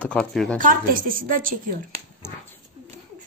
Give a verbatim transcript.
Kart birden Kart çekiyorum. destesinden çekiyorum.